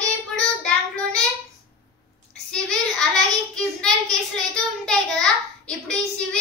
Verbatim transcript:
మనకి ఇప్పుడు దాంట్లోనే సివిల్ అలాగే క్రిమినల్ కేసులు అయితే ఉంటాయి కదా. ఇప్పుడు ఈ సివిల్